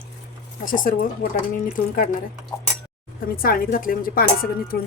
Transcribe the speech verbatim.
असे सर्व वाटाणे मी निथळून काढणार आहे. तर मी चाळणीत घातले म्हणजे पाणी सगळं निथळून